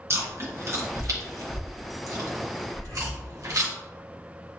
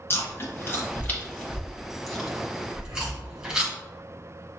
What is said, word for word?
(no speech)